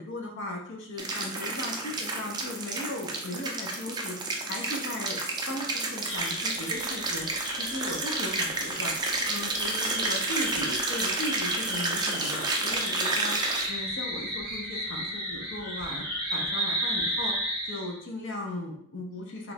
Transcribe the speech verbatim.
很多的话就是感觉上基本上就没有没有在休息，还是在帮助去产出别的事情。其实我都有感觉到，嗯，所以这个对比，这个对比是很明显的。所以我觉得，嗯，像我做出一些尝试，比如说晚晚上晚饭以后，就尽量嗯不去发。